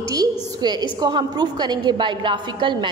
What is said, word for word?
T square. इसको हम proof करेंगे बाय ग्राफिकल